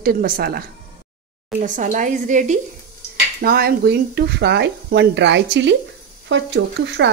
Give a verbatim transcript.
masala. Masala is ready. Now I am going to fry one dry chili for choke fry.